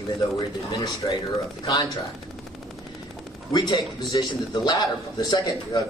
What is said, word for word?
even though we're the administrator of the contract. We take the position that the latter, the second uh,